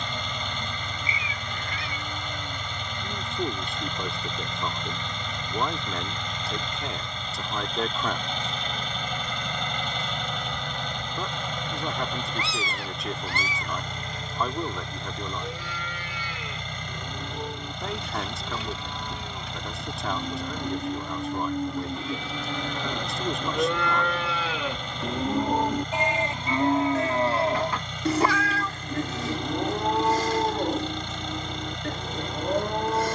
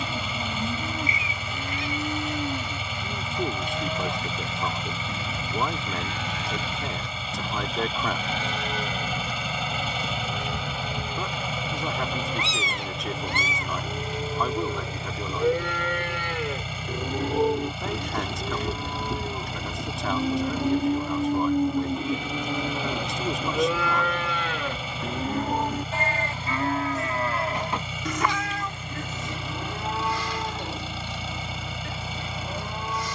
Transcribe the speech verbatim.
Foolishly boasted their father, wise men take care to hide their crowns. But, as I happen to be feeling in a cheerful mood tonight, I will let you have your life. Page Hans come with me, but as the town was only a few hours' ride from where he lived, Mister was much surprised.